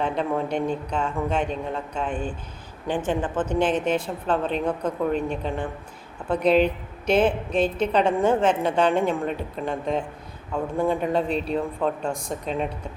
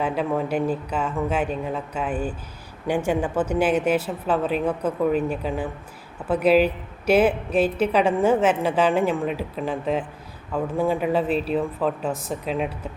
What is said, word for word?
എൻ്റെ മോൻ്റെ നിക്കാഹും കാര്യങ്ങളൊക്കെ ആയി. ഞാൻ ചെന്നപ്പോൾ തന്നെ ഏകദേശം ഫ്ലവറിങ്ങൊക്കെ കൊഴിഞ്ഞിക്കണം. അപ്പോൾ ഗേറ്റ് ഗേറ്റ് കടന്ന് വരുന്നതാണ് നമ്മൾ എടുക്കുന്നത്. അവിടെ നിന്ന് കണ്ടുള്ള വീഡിയോയും ഫോട്ടോസൊക്കെയാണ് എടുത്തിട്ട്